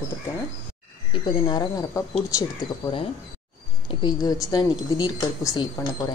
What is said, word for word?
எடுத்துருக்கேன். இப்போ இதை நர நரப்பாக பிடிச்சி எடுத்துக்க போகிறேன். இப்போ இதை வச்சு தான் இன்றைக்கி திடீர் கருப்பூசலி பண்ண போகிறேன்.